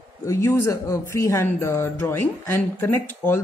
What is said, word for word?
use a, a freehand uh, drawing and connect all